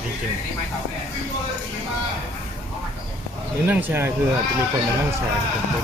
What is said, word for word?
จริงๆนี่นั่งแชร์คืออาจจะมีคนมานั่งแชร์ผม